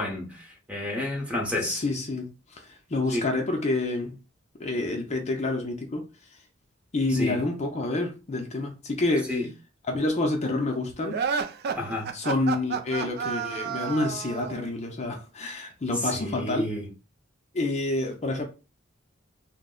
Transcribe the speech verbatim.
en, eh, en francés. Sí, sí. Lo buscaré sí. porque eh, el P T, claro, es mítico. Y sí. miraré un poco, a ver, del tema. Sí que sí. a mí los juegos de terror me gustan. Ajá. Son eh, lo que me dan una ansiedad terrible, o sea, lo paso sí. fatal. Y, por ejemplo,